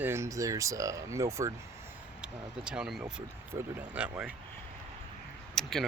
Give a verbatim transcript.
And there's uh, Milford, uh, the town of Milford, further down that way. I'm gonna